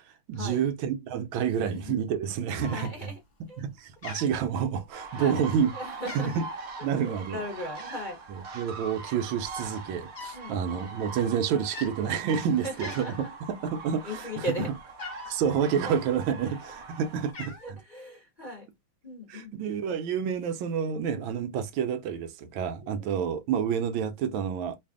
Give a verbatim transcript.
はい。じゅってん何回ぐらい見てですね、はい。足がもう棒はい。になるまで、なるぐらい、はい。情報を吸収し続け、うん。あの、もう全然処理しきれてないんですけど、言い過ぎてね。そう、わけがわからない。はい。うんうん。で、まあ、有名なそのね、あの、バスキアだったりですとか、あと、まあ、上野でやってたのは